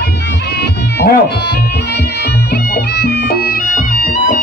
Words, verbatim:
Oh.